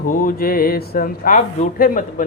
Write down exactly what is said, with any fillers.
भूजे संत। आप झूठे मत बनिए।